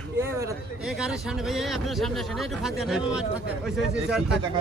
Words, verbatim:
ये अगर शान भैया अपना सामने से नहीं तो भाग जाना है।